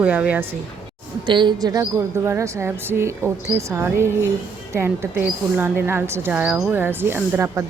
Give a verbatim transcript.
ਹੋਇਆ ਹੋਇਆ ਸੀ। ਤੇ ਜਿਹੜਾ ਗੁਰਦੁਆਰਾ ਸਾਹਿਬ ਸੀ ਉੱਥੇ ਸਾਰੇ ਹੀ ਟੈਂਟ ਤੇ ਫੁੱਲਾਂ ਦੇ ਨਾਲ ਸਜਾਇਆ ਹੋਇਆ ਸੀ। ਅੰਦਰ ਆਪਾਂ